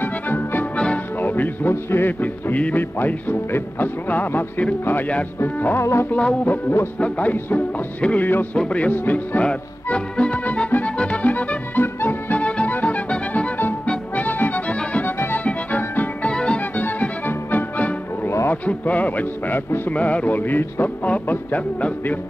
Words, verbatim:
Слабый свет ими paisu, vetas rāmaks ir kājērs, un tālāk lauva osta gaisu, tas ir liels un briesmīgs svēts. Tur lāču tēvaļ spēkus mēro, līdz tad abas ķetnes div.